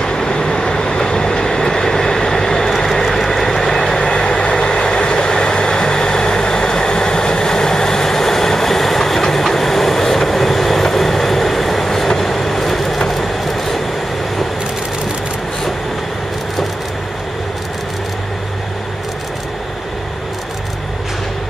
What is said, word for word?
(no speech)